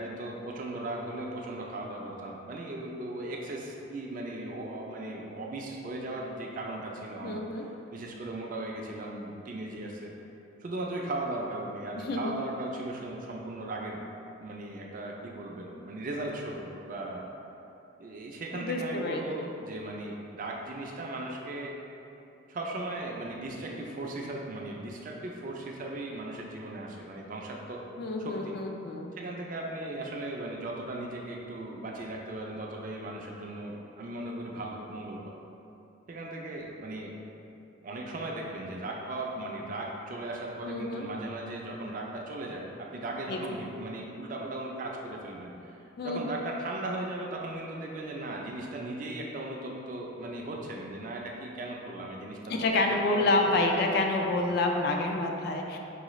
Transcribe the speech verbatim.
তো প্রচণ্ড রাগ হলেও প্রচণ্ড খাওয়া দাওয়া করতাম। মানে ও এক্সেস ই মানে ও মানে অবিস হয়ে যাওয়ার যে কারণটা ছিল হুম, আমার, হুম। বিশেষ করে মোটা হয়ে গেছিলাম টিনেজ ইয়ার্সে। শুধুমাত্র ওই খাওয়া দাওয়ার কারণে। আর খাওয়া দাওয়াটাও ছিল স সম্পূর্ণ রাগের মানে একটা কি বলবেন মানে রেজাল্ট স্বরূপ বা এ সেখান থেকে বুঝতে আমি বলব পারি। যে মানে রাগ জিনিসটা মানুষকে সবসময় মানে ডিস্ট্রাকটিভ ফোর্স হিসাবে মানে ডিস্ট্রাকটিভ ফোর্স হিসাবেই মানুষের জীবনে আসে। মানে ধ্বংসাত্মক হুম, হুম, শক্তি। হুম, হুম। সেখান থেকে আপনি আসলে মানে যতটা নিজেকে একটু বাঁচিয়ে রাখতে পারেন ততটাই মানুষের জন্য আমি মনে করি ভালো মঙ্গলকর। সেখান থেকে মানে অনেক সময় দেখবেন যে রাগ পাওয়া মানে রাগ চলে আসার পরে হুম, কিন্তু হুম। মাঝে, মাঝে যখন রাগটা চলে যায়, আপনি রাগে জি, যখন জি। মানে উল্টা-পুল্টা কোনো কাজ করে ফেলবেন, হুম, যখন হুম। রাগটা ঠান্ডা হয়ে যাবে তখন কিন্তু দেখবেন যে না জিনিসটা নিজেই একটা অনুতপ্ত মানে হচ্ছেন যে না এটা কি কেন করলাম? এই জিনিসটা এটা কেন বললাম বা এটা কেন বললাম রাগের মাথায়?